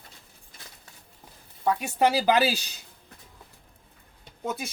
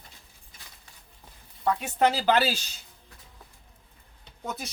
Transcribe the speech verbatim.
পাকিস্তানি বারিশ পঁচিশ